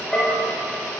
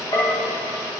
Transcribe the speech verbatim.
(no speech)